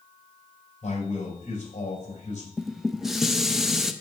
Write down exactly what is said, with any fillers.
My will is all for his will.